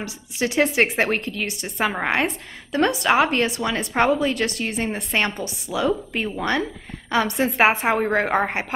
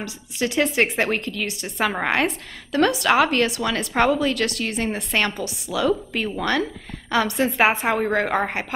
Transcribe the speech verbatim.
statistics that we could use to summarize. The most obvious one is probably just using the sample slope, B one, um, since that's how we wrote our hypothesis.